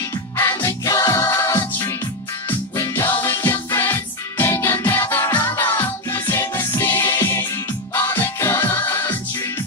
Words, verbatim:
and the country. When you're with your friends, then you're never alone. 'Cause in the city or the country,